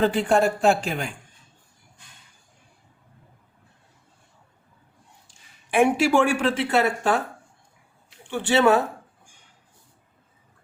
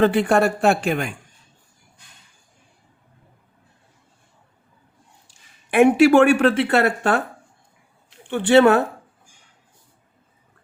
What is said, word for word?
પ્રતિકારકતા કહેવાય. એન્ટીબોડી પ્રતિકારકતા તો જેમાં